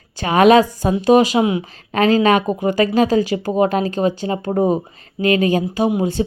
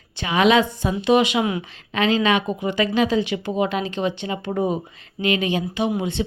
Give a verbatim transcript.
చాలా సంతోషం అని నాకు కృతజ్ఞతలు చెప్పుకోవటానికి వచ్చినప్పుడు నేను ఎంతో మురిసి